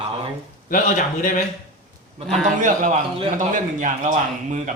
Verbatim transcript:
ขาวแล้วเราจับมือได้ไหมมันต้องเลือกระหว่างมันต้องเลือกหนึ่งอย่างระหว่างมือกับ